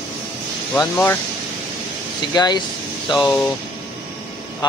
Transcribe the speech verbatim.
One more. See guys, so